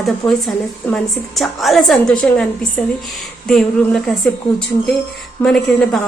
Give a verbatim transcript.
పోయి మనసుకి చాలా సంతోషంగా అనిపిస్తుంది. దేవుడి రూమ్లో కాసేపు కూర్చుంటే మనకి ఏదైనా